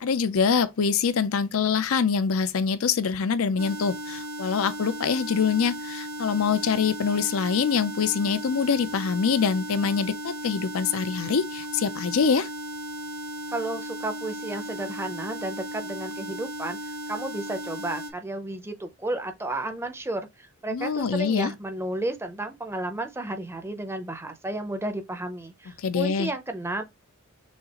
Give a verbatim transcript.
Ada juga puisi tentang kelelahan yang bahasanya itu sederhana dan menyentuh. Walau aku lupa ya judulnya. Kalau mau cari penulis lain yang puisinya itu mudah dipahami dan temanya dekat kehidupan sehari-hari, siapa aja ya? Kalau suka puisi yang sederhana dan dekat dengan kehidupan, kamu bisa coba karya Wiji Tukul atau Aan Mansur. Mereka itu Oh sering iya ya, ya, menulis tentang pengalaman sehari-hari dengan bahasa yang mudah dipahami. oke Puisi deh. yang kena